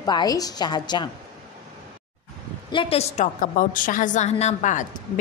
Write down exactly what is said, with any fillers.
by Shah Jahan. Let us talk about Shahjahanabad.